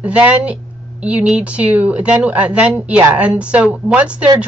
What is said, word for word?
then you need to then uh, then yeah and so once they're